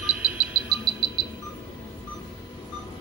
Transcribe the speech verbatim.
(no speech)